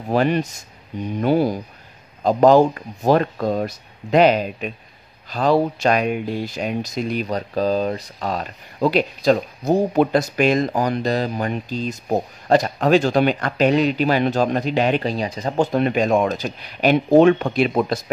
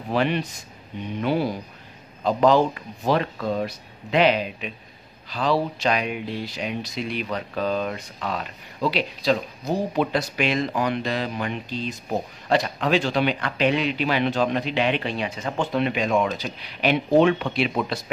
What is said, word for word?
once know about workers that how childish and silly workers are. Okay, चलो who put a spell on the monkey's paw. अच्छा હવે જો તમે આ પહેલી લીટીમાં એનો જવાબ નથી, ડાયરેક્ટ અહીંયા છે. સપોઝ તમને પહેલો આવડે છે, an old Fakir put a spell